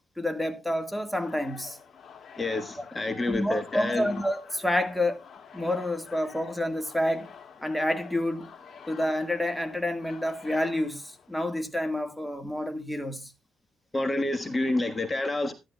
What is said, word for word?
to the depth also sometimes. Yes, I agree with More that. focus on And the swag, uh, more uh, focus on the swag and attitude to the entertain- entertainment of values. Now this time of uh, modern heroes. modern is giving like that. And also